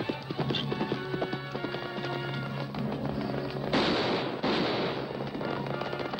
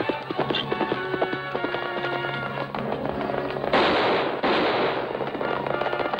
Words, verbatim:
(no speech)